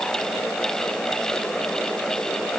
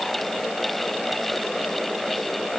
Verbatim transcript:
(no speech)